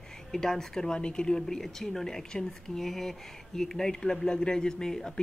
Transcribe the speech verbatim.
ये डांस करवाने के लिए और बड़ी अच्छी इन्होंने एक्शंस किए हैं। ये एक नाइट क्लब लग रहा है जिसमें